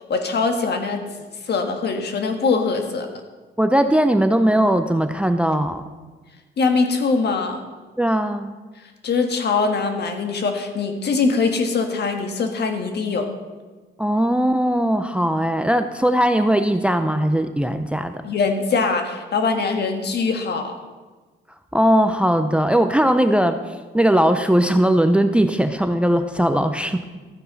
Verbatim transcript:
我超喜欢那个紫色的，或者说那个薄荷色的。我在店里面都没有怎么看到。呀，me too 嘛，对啊，就是超难买。跟你说，你最近可以去色胎，你色胎你一定有哦，好哎，那搓胎你会议价吗？还是原价的？原价，老板娘人巨好。哦，好的。哎，我看到那个那个老鼠，想到伦敦地铁上面那个老小老鼠。